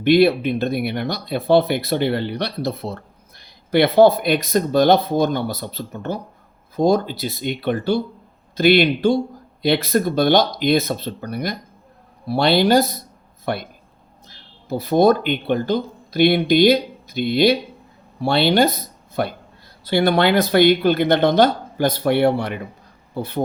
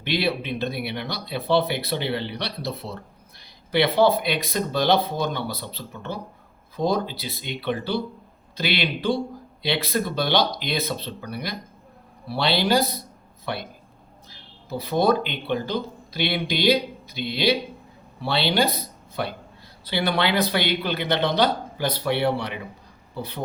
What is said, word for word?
b அப்படின்றது இங்கே என்னென்னா எஃப் ஆஃப் எக்ஸோடைய வேல்யூ தான் இந்த ஃபோர். இப்போ எஃப் ஆஃப் எக்ஸுக்கு பதிலாக ஃபோர் நம்ம சப்ஸ்டிட் பண்ணுறோம். Four which is equal to three into எக்ஸுக்கு பதிலாக ஏ சப்ஸ்டிட் பண்ணுங்கள் மைனஸ் ஃபைவ். இப்போ four equal to three into A three A minus five. So இந்த மைனஸ் ஃபைவ் ஈக்குவலுக்கு இந்த இடத்துல வந்தால் ப்ளஸ் ஃபைவாக மாறிடும். இப்போ ஃபோர்